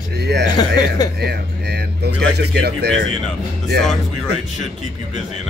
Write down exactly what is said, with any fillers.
Yeah, I am, I am. And those we guys like just get up there. Busy enough. The yeah. songs we write should keep you busy enough.